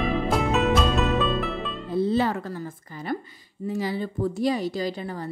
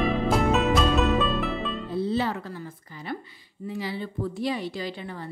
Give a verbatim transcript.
എല്ലാവർക്കും നമസ്കാരം. ഇന്ന് ഞാനൊരു പുതിയ ഐറ്റമായിട്ടാണ് വന്നത്.